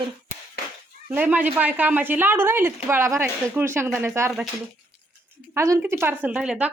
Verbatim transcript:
लय माझी बाय कामाची. लाडू राहिलेत की बाळा भरायचं गुळ शेंगदाण्याचं अर्धा किलो. अजून किती पार्सल राहिले दाखव.